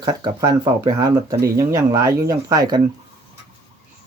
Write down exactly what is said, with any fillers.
คัดกับพันเฝ้าไปหาลอตเตอรี่ยังยังหลายอยู่ยังพ่ายกัน